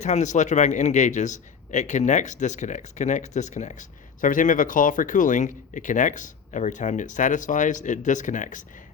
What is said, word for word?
time this electromagnet engages, it connects, disconnects, connects, disconnects. So every time you have a call for cooling, it connects. Every time it satisfies, it disconnects.